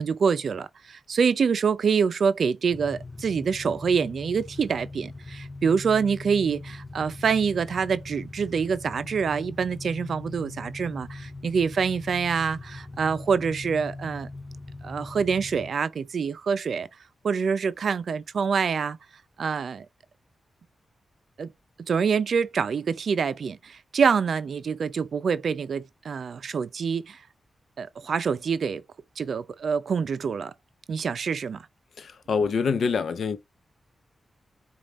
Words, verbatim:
就过去了。所以这个时候可以说给这个自己的手和眼睛一个替代品，比如说你可以呃翻一个它的纸质的一个杂志啊，一般的健身房不都有杂志吗？你可以翻一翻呀，呃，或者是呃呃喝点水啊，给自己喝水，或者说是看看窗外呀，呃总而言之，找一个替代品，这样呢，你这个就不会被那个呃手机，呃滑手机给控这个呃控制住了。你想试试吗？啊，我觉得你这两个建议